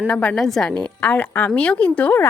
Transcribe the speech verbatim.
রান্না বান্না জানে, আর আমিও কিন্তু